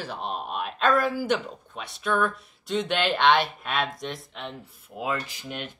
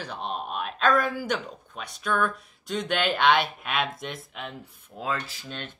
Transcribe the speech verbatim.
I, Aaron the Bookquester. Today I have this unfortunate